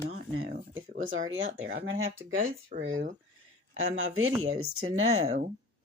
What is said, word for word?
not know if it was already out there. I'm going to have to go through uh, my videos to know